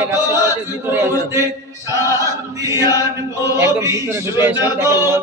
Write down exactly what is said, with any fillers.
একদম ভিতরে ঢুকে এসে দেখেন